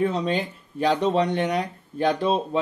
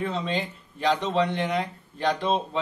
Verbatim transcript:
हमें या तो वन लेना है या तो वन